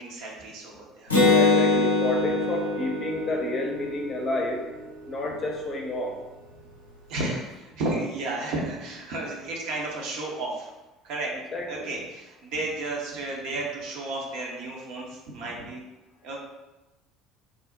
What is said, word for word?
Selfies over there. And like the importance of keeping the real meaning alive, not just showing off. Yeah, it's kind of a show off. Correct. Exactly. Okay, they just uh, there to show off their new phones, might be.